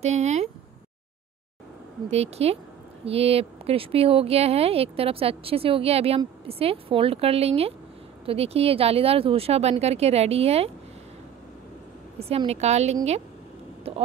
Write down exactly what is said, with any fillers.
हैं। देखिए ये क्रिस्पी हो गया है, एक तरफ से अच्छे से हो गया। अभी हम इसे फोल्ड कर लेंगे। तो देखिए ये जालीदार डोसा बन कर के रेडी है। इसे हम निकाल लेंगे।